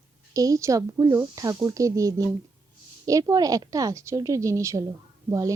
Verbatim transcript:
এই চপগুলো ঠাকুরকে দিয়ে দিন। এরপর একটা আশ্চর্য জিনিস হলো, বলেন